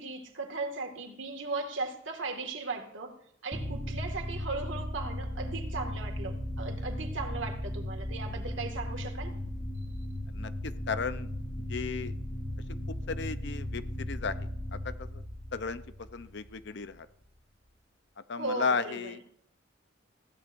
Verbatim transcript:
Series कथांसाठी binge watch जास्त फायदेशीर वाटतं आणि कुठल्यासाठी हळू-हळू पाहणं अधिक चांगलं वाटलं अ, अधिक चांगलं वाटतं तुम्हाला? तर याबद्दल काही सांगू शकाल? नक्कीच. कारण जे असे खूप सारे जे वेब सीरीज आहे, आता कसं सगळ्यांची पसंत वेगवेगळी राहते. आता हो, मला आहे बरोबर.